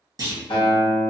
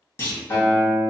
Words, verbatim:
(no speech)